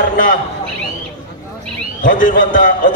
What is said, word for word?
hadirin